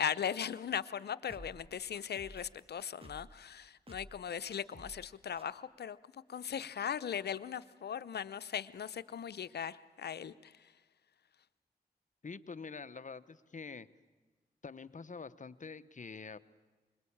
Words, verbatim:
hablarle de alguna forma, pero obviamente sin ser irrespetuoso, ¿no? No hay como decirle cómo hacer su trabajo, pero como aconsejarle de alguna forma, no sé, no sé cómo llegar a él. Sí, pues mira, la verdad es que también pasa bastante que